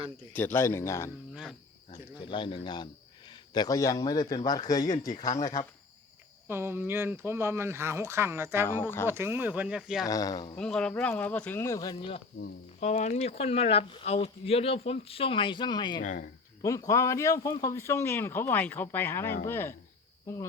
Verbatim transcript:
เจ็ดไร่หนึ่งงานเจ็ดไร่หนึ่งงานแต่ก็ยังไม่ได้เป็นวัดเคยยื่นกี่ครั้งแล้วครับผมยื่นผมว่ามันหาหกครั้งแล้วแต่มันพอถึงมือเพิ่นจักเที่ยผมก็รับรองว่าพอถึงมือเพิ่นอยู่เพราะว่ามีคนมารับเอาเดี๋ยวเดี๋ยวผมส่งให้ส่งให้ผมขอว่าเดี๋ยวผมขอไปส่งเองเขาไหวเขาไปหาอะไรเพื่อผม